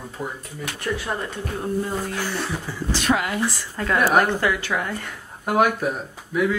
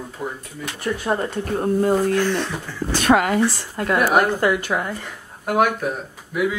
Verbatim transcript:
important to me. Trick shot that took you a million tries. I got yeah, it like I, third try. I like that. Maybe